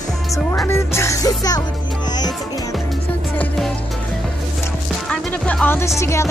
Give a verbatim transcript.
So we're gonna try this out with you guys, and I'm so excited. I'm gonna put all this together.